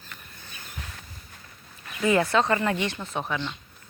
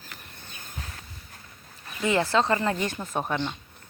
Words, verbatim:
Рія, сахарна, дійсно сахарна.